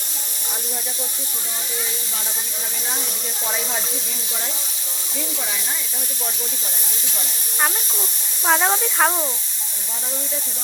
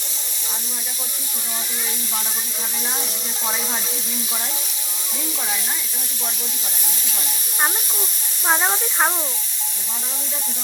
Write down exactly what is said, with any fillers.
আলু ভাজা করছি, শুধুমাত্র এই বাঁধাকপি খাবে না। এদিকে কড়াই ভাজছি, ডিম কড়াই, ডিম কড়াই না, এটা হচ্ছে বটবটি কড়াই, লুচি কড়াই। আমি বাঁধাকপি খাবো। বাঁধাকপিটা